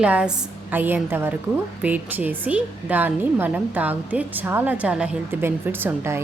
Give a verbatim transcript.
Glass అయ్యేంత వరకు wait చేసి దాన్ని మనం తాగితే చాలా చాలా హెల్త్ బెనిఫిట్స్ ఉంటాయి.